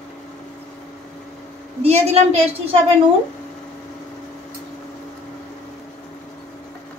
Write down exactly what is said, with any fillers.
দিয়ে দিলাম টেস্ট হিসাবে নুন।